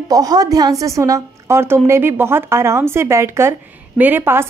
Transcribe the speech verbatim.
बहुत ध्यान से सुना और तुमने भी बहुत आराम से बैठकर मेरे पास